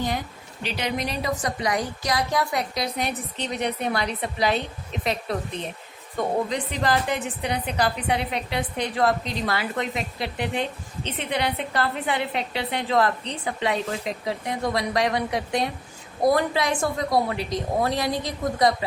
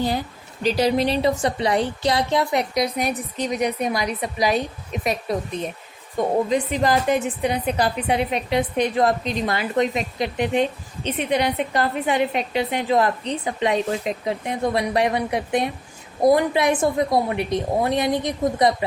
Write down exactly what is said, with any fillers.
है determinant of supply, क्या क्या फैक्टर्स हैं जिसकी वजह से हमारी सप्लाई इफ़ेक्ट होती है। तो ऑब्वियस सी बात है, जिस तरह से काफ़ी सारे फैक्टर्स थे जो आपकी डिमांड को इफ़ेक्ट करते थे, इसी तरह से काफ़ी सारे फैक्टर्स हैं जो आपकी सप्लाई को इफ़ेक्ट करते हैं। तो वन बाय वन करते हैं। Own price of A commodity, own यानी कि खुद का प्राइस।